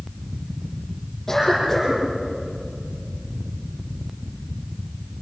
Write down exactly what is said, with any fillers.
(no speech)